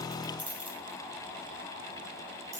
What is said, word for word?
(no speech)